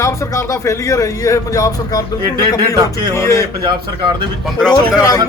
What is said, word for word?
ਪੰਜਾਬ ਸਰਕਾਰ ਦਾ ਫੇਲੀਅਰ ਹੈ ਇਹ। ਪੰਜਾਬ ਸਰਕਾਰ ਬਿਲਕੁਲ ਨਕਮੀ ਹੋ ਚੁੱਕੀ ਹੈ। ਪੰਜਾਬ ਸਰਕਾਰ ਦੇ ਵਿੱਚ ਪੰਦਰਾਂ